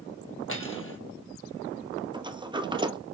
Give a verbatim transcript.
(no speech)